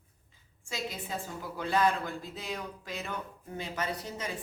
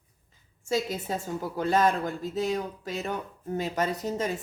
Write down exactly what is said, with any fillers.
Sé que se hace un poco largo el video, pero me pareció interesante